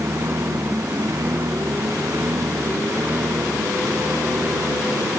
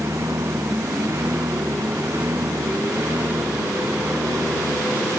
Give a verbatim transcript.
(no speech)